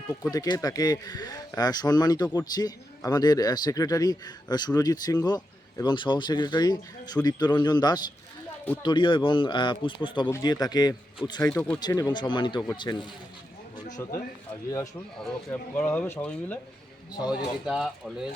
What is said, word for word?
পক্ষ থেকে তাকে সম্মানিত করছি। আমাদের সেক্রেটারি সুরজিৎ সিংহ এবং সহ সেক্রেটারি সুদীপ্ত রঞ্জন দাস উত্তরীয় এবং পুষ্পস্তবক দিয়ে তাকে উৎসাহিত করছেন এবং সম্মানিত করছেন। ভবিষ্যতে আগিয়ে আসুন, আরও ক্যাম্প করা হবে, সবাই মিলে সহযোগিতা অলওয়েজ